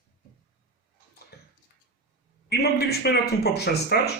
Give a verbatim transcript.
I moglibyśmy na tym poprzestać.